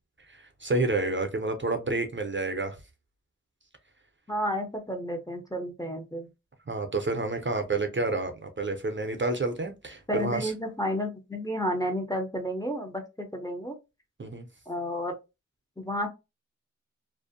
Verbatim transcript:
सही रहेगा कि मतलब थोड़ा ब्रेक मिल जाएगा। हाँ ऐसा कर लेते हैं, चलते हैं फिर। हाँ तो फिर हमें कहाँ, पहले क्या रहा अपना, पहले फिर नैनीताल चलते हैं। फिर पहले तो वहाँ ये से। सब फाइनल कर लें कि हाँ नैनीताल चलेंगे और बस से चलेंगे। हम्म। और वहाँ